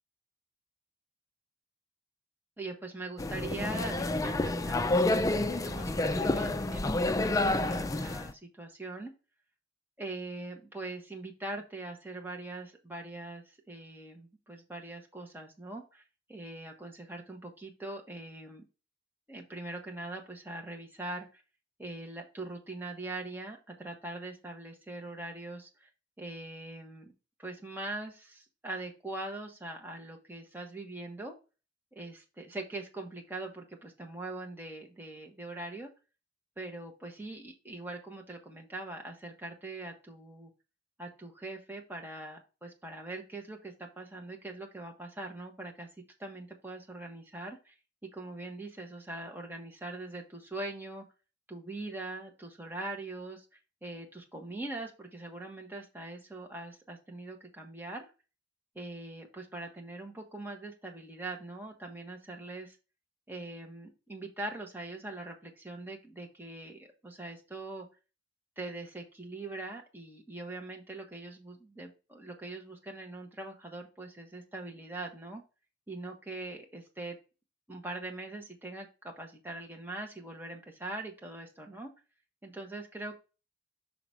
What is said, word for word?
Oye, pues me gustaría Apóyate y te ayuda más. Apóyate en la la situación, eh, pues invitarte a hacer varias varias, eh, pues varias cosas, ¿no? Eh, aconsejarte un poquito, em, eh, primero que nada, pues a revisar, eh, la tu rutina diaria, a tratar de establecer horarios, em, pues más adecuados a a lo que estás viviendo. Este, sé que es complicado porque, pues, te mueven de de de horario, pero, pues sí, i igual como te lo comentaba, acercarte a tu a tu jefe para, pues, para ver qué es lo que está pasando y qué es lo que va a pasar, ¿no? Para que así tú también te puedas organizar y, como bien dices, o sea, organizar desde tu sueño, tu vida, tus horarios, eh, tus comidas, porque seguramente hasta eso has has tenido que cambiar, eh, pues, para tener un poco más de estabilidad, ¿no? También hacerles, em, invitarlos a ellos a la reflexión de de que, o sea, esto te desequilibra y y obviamente lo que ellos bus de lo que ellos buscan en un trabajador, pues, es estabilidad, ¿no? Y no que esté un par de meses y tenga que capacitar a alguien más y volver a empezar y todo esto, ¿no? Entonces creo